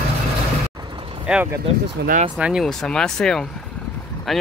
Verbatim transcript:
Evo ga, došli smo danas na njivu sa Masejom.